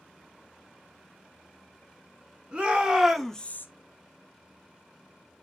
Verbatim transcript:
Loose!